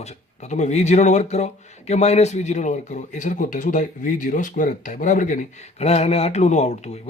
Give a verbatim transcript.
છે તો તમે વી ઝીરોનો વર્ગ કરો કે માઇનસ વી ઝીરોનો વર્ગ કરો એ સરખો જ થાય. શું થાય? વી ઝીરો સ્ક્વેર જ થાય, બરાબર કે નહીં? ઘણા એને આટલું ન આવડતું હોય,